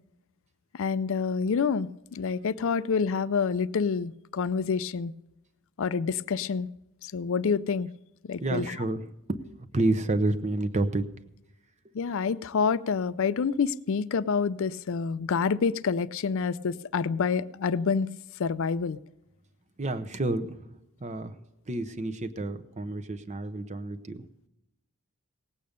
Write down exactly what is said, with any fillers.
And uh, you know, like I thought we'll have a little conversation or a discussion. So, what do you think? Like, Yeah, we'll have. sure. Please suggest me any topic. Yeah, I thought, uh, why don't we speak about this uh, garbage collection as this urbi- urban survival? Yeah, sure. Uh, Please initiate the conversation. I will join with you.